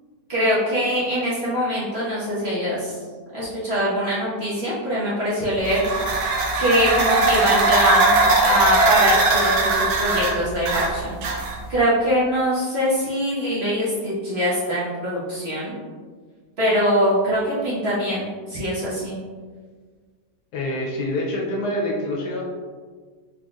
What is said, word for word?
Creo que en este momento, no sé si hayas escuchado alguna noticia, por ahí me pareció leer que motivan ya a parar todos esos proyectos live action. Creo que no sé si Lilo y Stitch ya está en producción, pero creo que pinta bien, si es así. Eh, sí, de hecho el tema de la inclusión